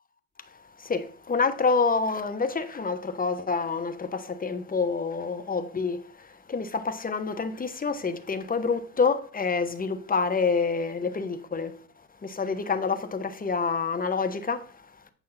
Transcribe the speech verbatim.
Sì, un altro invece un'altra cosa, un altro passatempo, hobby che mi sta appassionando tantissimo, se il tempo è brutto, è sviluppare le pellicole. Mi sto dedicando alla fotografia analogica